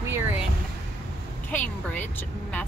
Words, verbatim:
We are in Cambridge, Massachusetts.